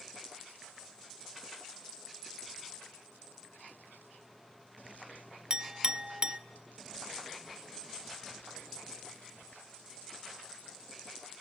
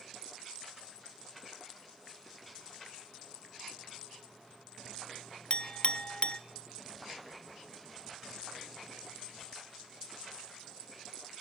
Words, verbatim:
(no speech)